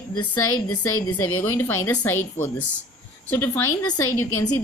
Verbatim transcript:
this side, this side, this side. We are going to find the side for this. So to find the side, you can see